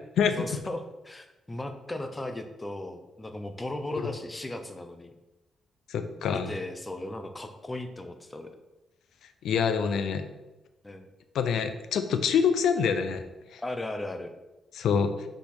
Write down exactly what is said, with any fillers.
そうそう。真っ赤なターゲット、なんかもうボロボロだし、しがつなのに。そっか。見てて、そう、なんかかっこいいって思ってた俺。いや、でもね、うん。やっぱね、ちょっと中毒性あるんだよね。あるあるある。そう。